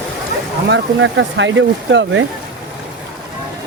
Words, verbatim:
আমার কোনো একটা সাইডে উঠতে হবে।